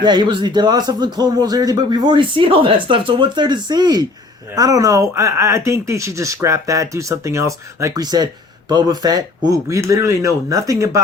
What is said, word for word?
Yeah, he was. He did a lot of stuff in the Clone Wars and everything, but we've already seen all that stuff. So what's there to see? Yeah. I don't know. I, I think they should just scrap that, do something else. Like we said, Boba Fett, who we literally know nothing about.